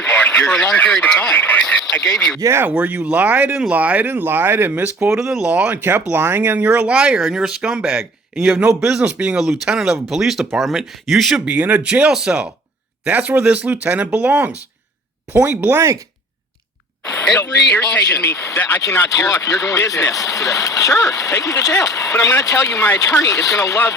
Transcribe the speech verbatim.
for a long period of time. I gave you. Yeah, where you lied and lied and lied and misquoted the law and kept lying, and you're a liar and you're a scumbag. And you have no business being a lieutenant of a police department. You should be in a jail cell. That's where this lieutenant belongs. Point blank. Every no, you're irritating me that I cannot talk. You're, you're going business. To jail today. Sure, take me to jail. But I'm going to tell you, my attorney is going to love